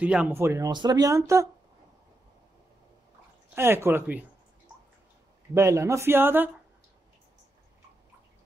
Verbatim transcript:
tiriamo fuori la nostra pianta, eccola qui, bella annaffiata.